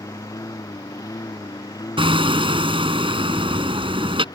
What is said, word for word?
(no speech)